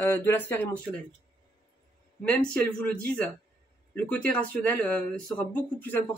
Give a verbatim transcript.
euh, de la sphère émotionnelle. Même si elles vous le disent, le côté rationnel euh, sera beaucoup plus important.